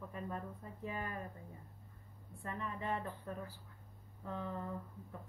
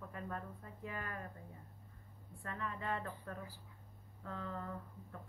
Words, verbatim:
Pekanbaru saja katanya. Di sana ada dokter uh, dokter